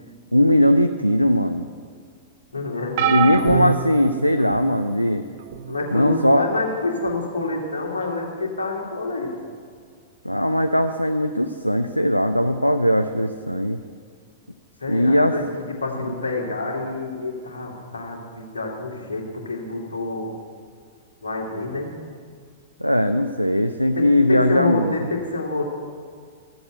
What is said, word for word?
Um milhão de tiros, mano. Uhum. Ninguém como assim, sei lá, mano. Mas não só vai depois nos comentando, mas que tá no colégio. Ah, mas tava saindo muito sangue, sei lá, tava pra ver, acho que o sangue. Sei e lá, tipo assim, pegar e tá, tá ligado do cheiro, porque ele botou vai vir, né? É, não sei, esse tem que... Tem que ser um